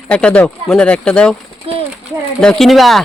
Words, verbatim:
একটা দাও মনের একটা দাও দাও কি নিবা